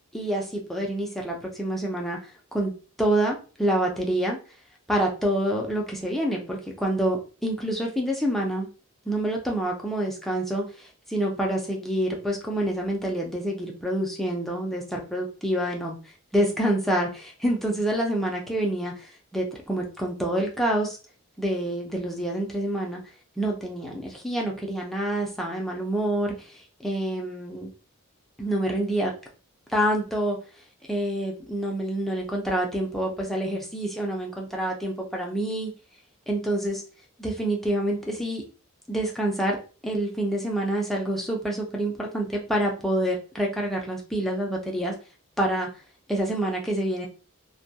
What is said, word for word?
y así poder iniciar la próxima semana con toda la batería para todo lo que se viene, porque cuando incluso el fin de semana no me lo tomaba como descanso, sino para seguir pues como en esa mentalidad de seguir produciendo, de estar productiva, de no descansar. Entonces a la semana que venía, de, como con todo el caos de, de los días de entre semana, no tenía energía, no quería nada, estaba de mal humor, eh, no me rendía tanto, eh, no, me, no le encontraba tiempo pues al ejercicio, no me encontraba tiempo para mí. Entonces definitivamente sí, descansar el fin de semana es algo súper súper importante para poder recargar las pilas, las baterías para esa semana que se viene